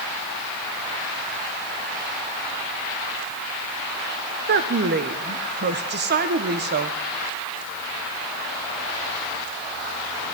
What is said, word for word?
Certainly, most decidedly so.